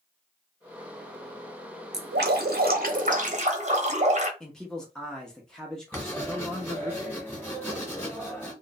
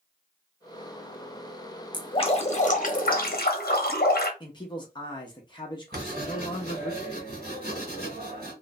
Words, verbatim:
In people's eyes, the Cabbage Corps is no longer working.